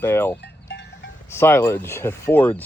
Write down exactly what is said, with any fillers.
bale. Silage at Ford's.